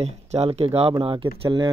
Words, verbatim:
ਚੱਲ ਕੇ ਗਾਹ ਬਣਾ ਕੇ ਚੱਲੇ